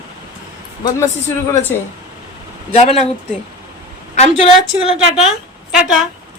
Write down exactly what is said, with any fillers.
বদমাশি শুরু করেছে, যাবে না ঘুরতে। আমি চলে যাচ্ছি তাহলে, টাটা টাটা।